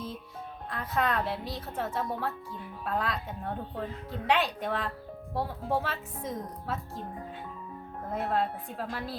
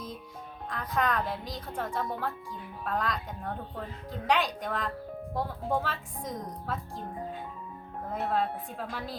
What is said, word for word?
อาคาแบบนี้เขาจะจะบ่มักกินปลาละกันเนาะทุกคนกินได้แต่ว่าบ่บ่มักซื้อมักกินก็เลยว่าก็สิประมาณนี้